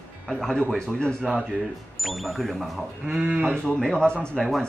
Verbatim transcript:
他他就回说认识他，觉得哦蛮个人蛮好的。嗯，他就说没有，他上次来万